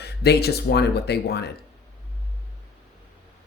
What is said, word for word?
They just wanted what they wanted.